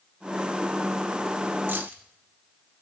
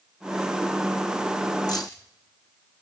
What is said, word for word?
(no speech)